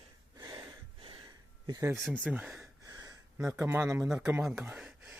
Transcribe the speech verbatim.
І хай всім цим наркоманам і наркоманкам